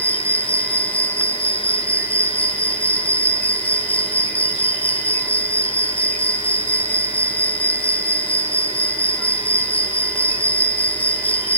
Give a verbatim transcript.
(no speech)